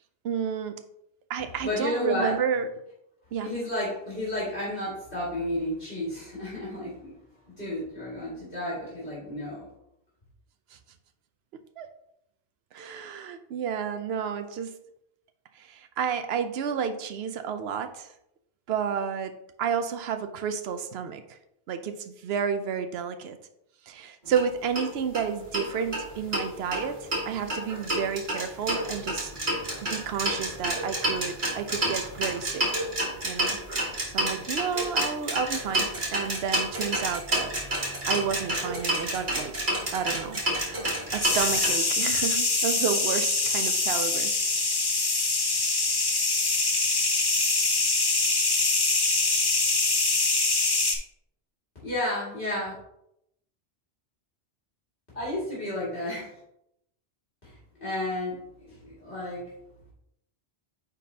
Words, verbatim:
Mm, I I But you don't know what? remember. Yeah. He's like he's like I'm not stopping eating cheese. I'm like, dude, you're going to die. But he's like, no. Yeah, no, it's just I I do like cheese a lot, but I also have a crystal stomach. Like it's very very delicate. So with anything that is different in my diet, I have to be very careful and just be conscious that I could I could get very sick, you know. So I'm like, no, I'll I'll be fine. And then it turns out that I wasn't fine and I got like I don't know a stomach ache of the worst kind of caliber. Yeah, yeah. I used to be like that, and like